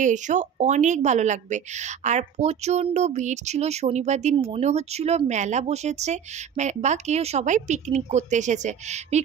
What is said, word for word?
এসো, অনেক ভালো লাগবে। আর প্রচণ্ড ভিড় ছিল শনিবার দিন, মনে হচ্ছিল মেলা বসেছে বা কেউ সবাই পিকনিক করতে এসেছে।